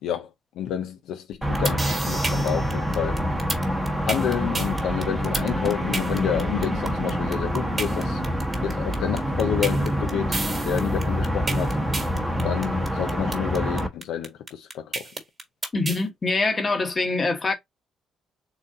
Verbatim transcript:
Ja, und wenn es das nicht tut, dann kann man auf jeden Fall handeln und dann eventuell einkaufen, wenn der Index dann zum Beispiel sehr, sehr hoch ist, dass jetzt auch der Nachbar sogar in Krypto geht, der nie davon gesprochen hat, dann sollte man schon überlegen, seine Kryptos zu verkaufen. Mhm. Ja, ja, genau, deswegen äh, fragt